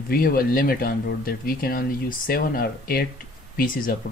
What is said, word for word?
we have a limit on road that we can only use seven or eight pieces of